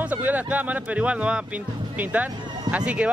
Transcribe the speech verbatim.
Vamos a cuidar las cámaras, pero igual nos van a pintar. Así que